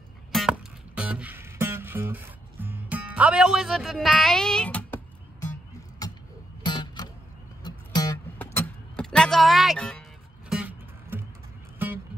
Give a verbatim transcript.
I'll be a wizard tonight. That's all right.